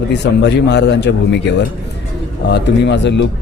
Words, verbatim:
छत्रपती संभाजी महाराजांच्या भूमिकेवर तुम्ही माझं लुक